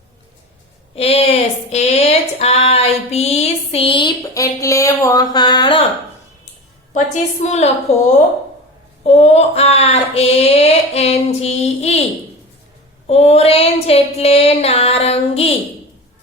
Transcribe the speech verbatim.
S H I P ship એટલે વહાણ. પચીસમું લખો O R A N G E orange એટલે નારંગી.